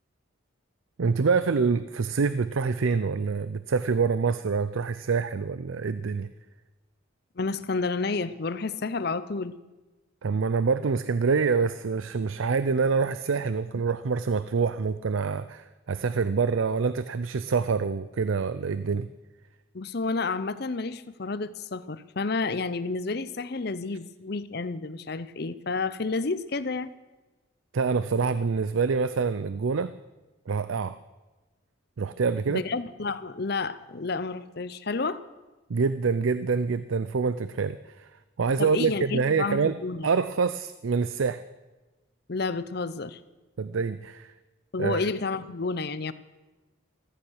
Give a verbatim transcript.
انت بقى في ال- في الصيف بتروحي فين، ولا بتسافري برا مصر، ولا بتروحي الساحل، ولا ايه الدنيا؟ من اسكندرانية بروح الساحل على طول. طب ما انا برضو من اسكندريه، بس مش مش عادي ان انا اروح الساحل، ممكن اروح مرسى مطروح، ممكن أ- اسافر برا، ولا انت تحبيش السفر وكده، ولا ايه الدنيا؟ بص، هو انا عامة ماليش في فرادة السفر، فانا يعني بالنسبة لي الساحل لذيذ، ويك اند مش عارف ايه، ففي اللذيذ كده يعني. لا انا بصراحه بالنسبه لي مثلا الجونه رائعه. رحتي قبل كده؟ بجد؟ لا لا لا، ما رحتش. حلوة؟ جدا جدا جدا، فوق ما انت تتخيل. وعايز طب اقول ايه لك يعني، ان ايه اللي هي اتعمل في كمان الجونة؟ ارخص من الساحل. لا بتهزر. صدقيني. طب هو ايه اللي بيتعمل في الجونة يعني؟